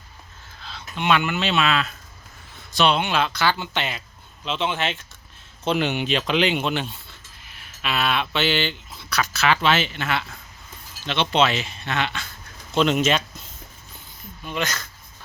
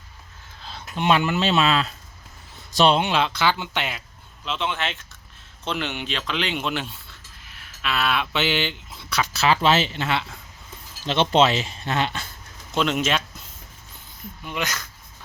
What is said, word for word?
น้ำมันมันไม่มาสองละคาร์ดมันแตกเราต้องใช้คนหนึ่งเหยียบคันเร่งคนหนึ่งอ่าไปขัดคาร์ดไว้นะฮะแล้วก็ปล่อยนะฮะคนหนึ่งแยกมันก็เลย